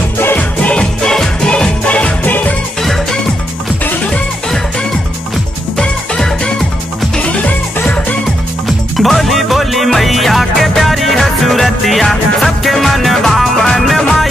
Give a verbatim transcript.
भोली भोली मैया के प्यारी है सूरतिया, सबके मन भावन माई